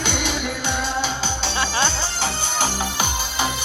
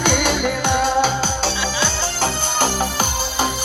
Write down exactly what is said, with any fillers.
(no speech)